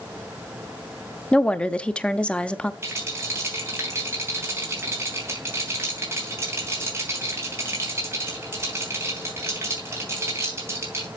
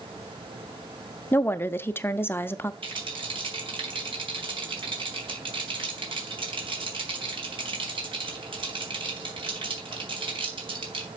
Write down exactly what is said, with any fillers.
No wonder that he turned his eyes upon...